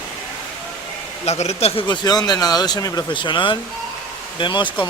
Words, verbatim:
La correcta ejecución del nadador semiprofesional. Vemos como